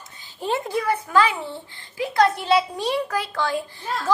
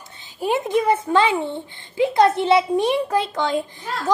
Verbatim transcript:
He didn't give us money because he let me and Koi Koi go